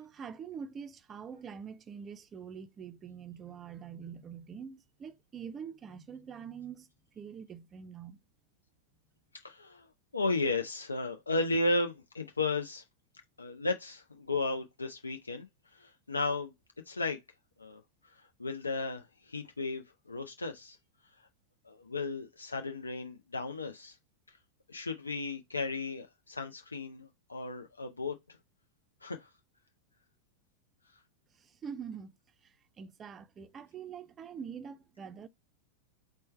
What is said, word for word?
Have you noticed how climate change is slowly creeping into our daily routines? Like, even casual plannings feel different now. Oh, yes. Uh, earlier it was, uh, let's go out this weekend. Now it's like, uh, will the heat wave roast us? Uh, will sudden rain down us? Should we carry sunscreen or a boat? Exactly. I feel like I need a weather